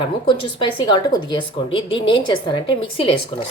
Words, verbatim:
కొంచెం స్పైసీ కాబట్టి కొద్దిగా వేసుకోండి. దీన్ని ఏం చేస్తానంటే మిక్సీలో వేసుకుని